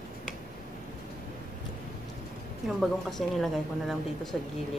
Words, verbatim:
Yung bagong kasi nilagay ko na lang dito sa gilid.